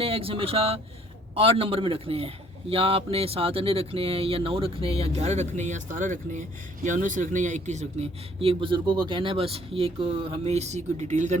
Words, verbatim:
Eggs हमेशा odd number में रखने हैं, या आपने सात अंडे रखने हैं, या नौ रखने हैं, या ग्यारह रखने हैं, या सतारह रखने हैं, या उन्नीस रखने हैं, या इक्कीस रखने हैं। ये बुज़ुर्गों का कहना है, बस ये हमें इसी को डिटेल करनी